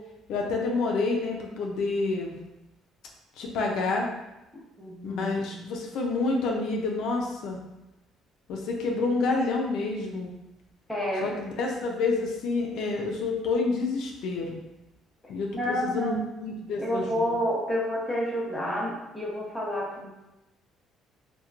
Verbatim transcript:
Eu até demorei, né, para poder te pagar, mas você foi muito amiga, nossa, você quebrou um galhão mesmo. Só É, que dessa vez, assim, é, eu só tô em desespero. E eu tô precisando não, muito dessa eu ajuda. vou, eu vou te ajudar e eu vou falar